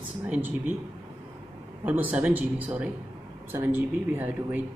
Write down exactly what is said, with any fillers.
It's nine G B, almost seven G B, sorry, seven G B. We have to wait